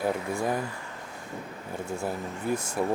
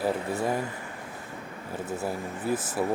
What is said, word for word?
R-Design, R-Design ввіз, салон.